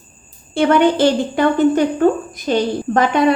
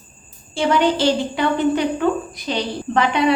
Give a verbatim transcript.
এবারে এই দিকটাও কিন্তু একটু সেই বাটার